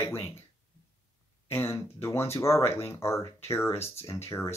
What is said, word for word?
right wing. And the ones who are right wing are terrorists and terrorist